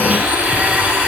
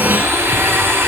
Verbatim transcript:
(no speech)